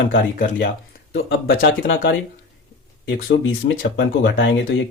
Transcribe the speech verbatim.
कार्य कर लिया। तो अब बचा कितना कार्य, एक सौ बीस में छप्पन को घटाएंगे तो ये